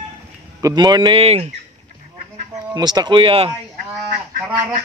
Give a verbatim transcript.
Good morning. Good morning po. Kumusta kuya? Ay, uh,